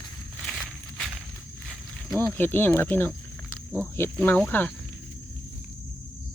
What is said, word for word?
โอ้เห็ดอีหยังล่ะพี่น้องโอ้เห็ดเมาค่ะ